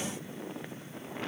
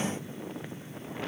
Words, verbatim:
(no speech)